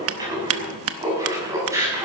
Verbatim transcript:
(no speech)